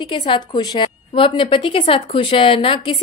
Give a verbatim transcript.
के साथ खुश है, वह अपने पति के साथ खुश है, ना किसी